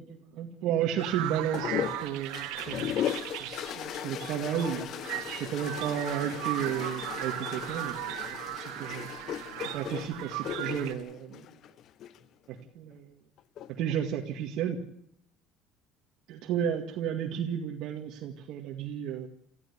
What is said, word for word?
on pourra rechercher le balance pour, pour le travail. Je ne sais quand même pas arrêter euh, avec quelqu'un, mais je participe à ce projet l'intelligence artificielle. Trouver, trouver un équilibre, une balance entre la vie, euh,